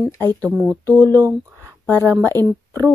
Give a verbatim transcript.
ay tumutulong para ma-improve